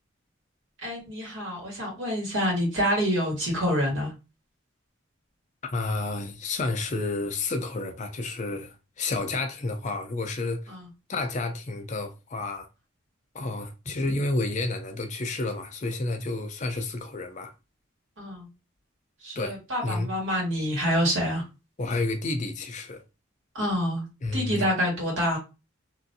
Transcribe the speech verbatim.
哎，你好，我想问一下，你家里有几口人呢？啊，算是四口人吧。就是小家庭的话，如果是嗯大家庭的话，哦，其实因为我爷爷奶奶都去世了嘛，所以现在就算是四口人吧。嗯，是对，爸爸您，妈妈，你还有谁啊？我还有一个弟弟，其实，嗯，弟嗯，弟大概多大？